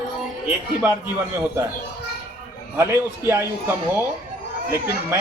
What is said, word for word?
एक ही बार जीवन में होता है, भले उसकी आयु कम हो, लेकिन मैं